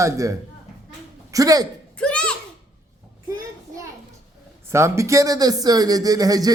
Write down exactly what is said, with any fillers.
geldi. Kürek. Kürek. Kürek. Sen bir kere de söyledin. Hece